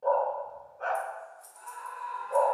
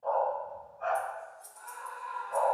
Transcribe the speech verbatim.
(no speech)